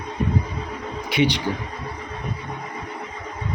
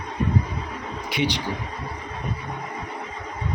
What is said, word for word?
खींच के।